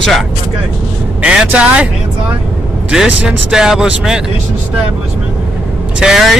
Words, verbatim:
Okay. Anti. Anti. Disestablishment. Disestablishment. Terry.